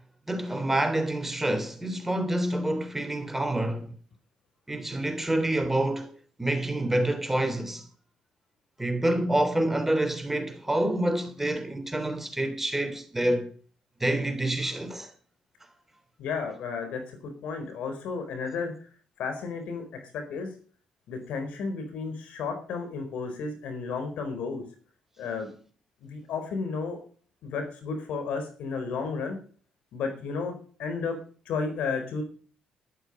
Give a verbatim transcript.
That managing stress is not just about feeling calmer, it's literally about making better choices. People often underestimate how much their internal state shapes their daily decisions. Yeah, uh, that's a good point. Also, another fascinating aspect is the tension between short term impulses and long term goals. Uh, we often know what's good for us in the long run, but you know, end up choi- uh, choo-